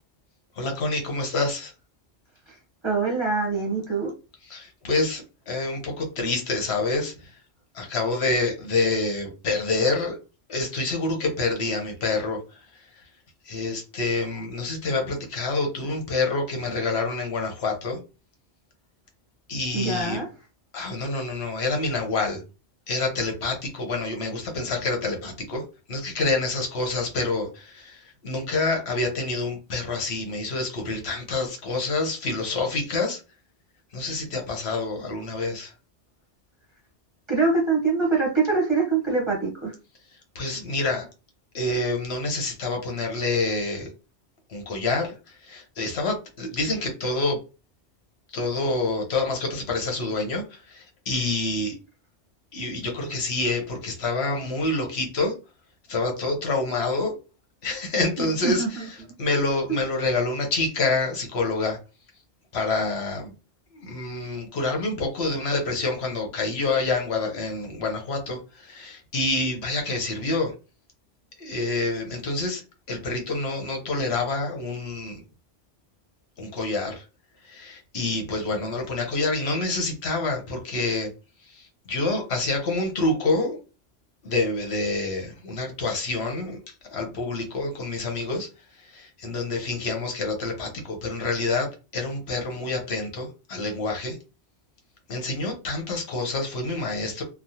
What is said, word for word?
Hola Connie, ¿cómo estás? Hola, bien, ¿y tú? Pues eh, un poco triste, ¿sabes? Acabo de, de perder, estoy seguro que perdí a mi perro. Este, no sé si te había platicado, tuve un perro que me regalaron en Guanajuato y... ¿Ya? Ah, no, no, no, no, era mi nahual. Era telepático, bueno, yo me gusta pensar que era telepático. No es que crea en esas cosas, pero nunca había tenido un perro así. Me hizo descubrir tantas cosas filosóficas. No sé si te ha pasado alguna vez. Creo que te entiendo, pero ¿a qué te refieres con telepático? Pues mira, eh, no necesitaba ponerle un collar. Estaba, dicen que todo, todo, toda mascota se parece a su dueño y, y- y yo creo que sí, eh, porque estaba muy loquito, estaba todo traumado. Entonces me lo, me lo regaló una chica psicóloga para mm, curarme un poco de una depresión cuando caí yo allá en Guada- en Guanajuato. Y vaya que sirvió. Eh, entonces el perrito no, no toleraba un, un collar y pues bueno, no lo ponía collar y no necesitaba porque yo hacía como un truco de, de una actuación al público con mis amigos en donde fingíamos que era telepático, pero en realidad era un perro muy atento al lenguaje. Me enseñó tantas cosas, fue mi maestro.